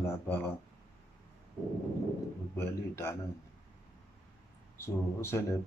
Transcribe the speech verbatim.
lábára gbogbo ẹ̀ lè dá náà. So ó ṣẹlẹ̀